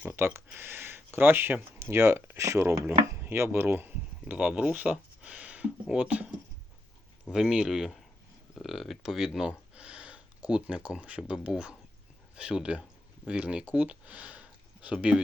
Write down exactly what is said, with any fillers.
Отак краще. Я що роблю? Я беру два бруса, от, вимірюю відповідно кутником, щоб був всюди вірний кут. Собі